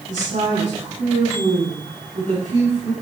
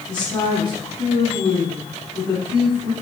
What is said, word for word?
The sky is clear blue with a few